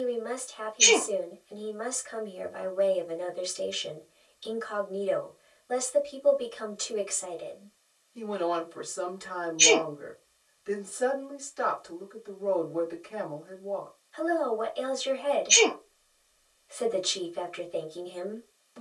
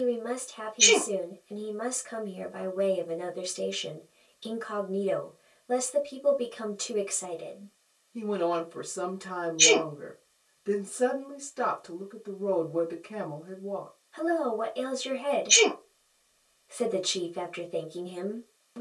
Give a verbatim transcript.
We must have him soon, and he must come here by way of another station, incognito, lest the people become too excited. He went on for some time longer, then suddenly stopped to look at the road where the camel had walked. "Hello, what ails your head?" said the chief after thanking him.